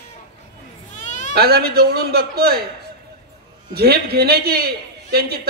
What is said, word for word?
आज आम्ही जवळून बघतोय झेप घेण्याची त्यांची